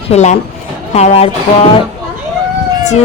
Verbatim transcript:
খেলাম। খাওয়ার পর